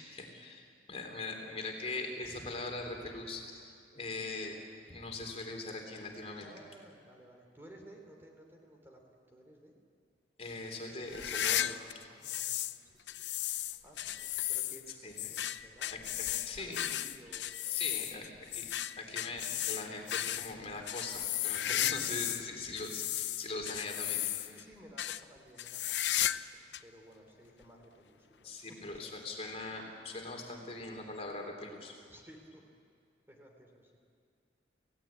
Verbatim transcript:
Mira, mira que esa palabra repelús eh, no se suele usar aquí en Latinoamérica. Ah, vale, vale. ¿Tú eres de? No te, no te pregunta la... ¿Tú eres de? Eh, soy de El Salvador. Ah, pero que... Eh, sí, sí, aquí, aquí me, la gente como me da cosa. No sé si, si, lo, si lo usan allá también. Sí, me da cosa también, me da cosa. Pero bueno, se dice más repelús. Sí, pero suena, suena bastante bien la palabra repelús. Sí, es gracioso, sí.